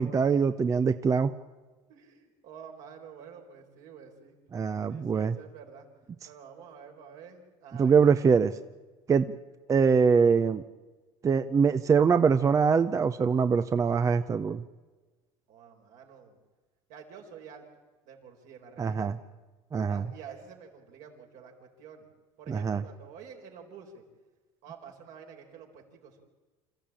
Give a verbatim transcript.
y lo tenían de esclavo. Oh, mano, bueno, pues sí, pues sí. Ah, sí, pues. Sí, eso es verdad. Bueno, vamos a ver, a ver. ¿Tú Ajá, qué prefieres? ¿Que, eh, te- me- ¿ser una persona alta o ser una persona baja de estatura? oh, mano. Ya yo soy alto de por sí en la realidad. Ajá, Ya, ajá, y a veces se me complican mucho las cuestiones. Por ejemplo, ajá, cuando voy en, en los buses, oh, pasa una vaina que es que los puesticos son